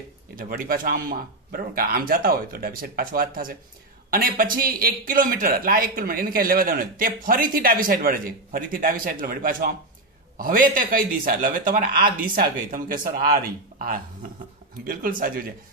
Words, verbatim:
એટલે વળી પાછો આમ બરાબર કે આમ જતા હોય તો ડાબી સાઈડ પાછો હાથ થશે અને પછી એક કિલોમીટર એટલે આ એક કિલોમીટર એને કઈ લેવા દેવાનું તે ફરીથી ડાબી સાઈડ વળે છે ફરીથી ડાબી સાઈડ એટલે વળી પાછો આમ હવે તે કઈ દિશા એટલે હવે તમારે આ દિશા કઈ તમે કે સર આ રહી આ બિલકુલ સાચું છે